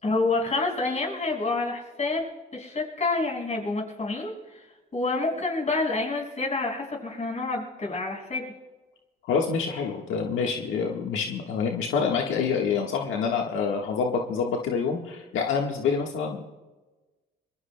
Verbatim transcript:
هو خمس أيام هيبقوا على حساب الشركة، يعني هيبقوا مدفوعين، وممكن بقى الأيام الزيادة على حسب ما احنا هنقعد تبقى على حسابي. خلاص ماشي حلو ده، ماشي. مش مش فارق معاكي اي ايام صح؟ يعني انا آه، هظبط نظبط كده يوم. يعني انا بالنسبه لي مثلا